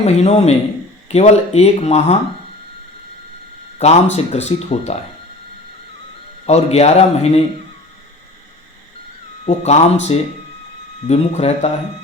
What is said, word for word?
महीनों में केवल एक माह काम से ग्रसित होता है और ग्यारह महीने वो काम से विमुख रहता है।